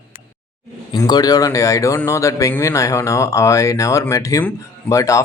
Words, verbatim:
ఇంకోటి చూడండి, I don't know that penguin, I have I never met him but